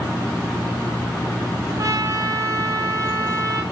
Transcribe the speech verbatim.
(no speech)